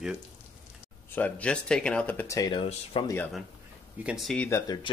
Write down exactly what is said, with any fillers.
Yep. So I've just taken out the potatoes from the oven. You can see that they're just